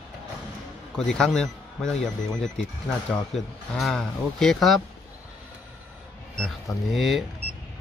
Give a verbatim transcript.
กดอีกครั้งนึงไม่ต้องเหยียบเบรกมันจะติดหน้าจอขึ้นอ่าโอเคครับอ่ะตอนนี้